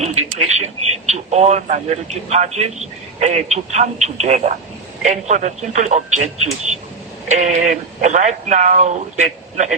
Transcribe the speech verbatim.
invitation to all minority parties uh, to come together and for the simple objectives. Uh, right now, the